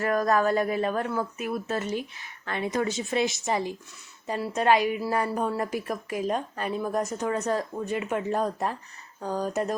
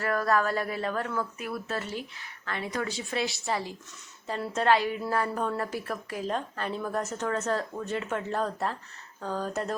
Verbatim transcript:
गावाला गेल्यावर मग ती उतरली आणि थोडीशी फ्रेश झाली. त्यानंतर आईंना आणि भाऊंना पिकअप केलं आणि मग असं थोडासा उजेड पडला होता. त्या